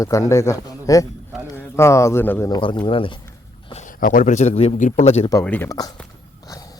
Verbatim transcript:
കണ്ടേക്കാം. ഏ ആ അത് തന്നെ അത് തന്നെ പറഞ്ഞു വീണാലേ. ആ കുഴപ്പമില്ല, ഇച്ചിരി ഗ്രിപ്പുള്ള ചെരുപ്പാണ് മേടിക്കണം.